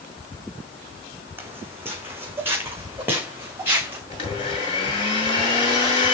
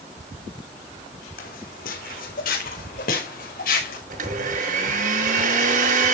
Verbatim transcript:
(no speech)